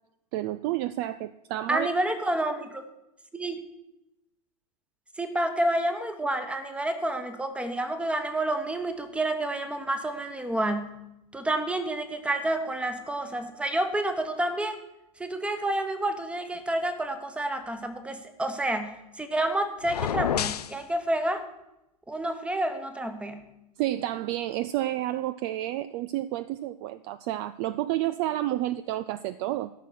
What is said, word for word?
de lo tuyo, o sea, que estamos A en nivel económico, sí, sí, para que vayamos igual, a nivel económico, ok, digamos que ganemos lo mismo y tú quieras que vayamos más o menos igual. Tú también tienes que cargar con las cosas. O sea, yo opino que tú también, si tú quieres que vayamos igual, tú tienes que cargar con las cosas de la casa. Porque, o sea, si, queramos, si hay que trapear y hay que fregar, uno friega y uno trapea. Sí, también, eso es algo que es un cincuenta y cincuenta. O sea, no porque yo sea la mujer, yo tengo que hacer todo.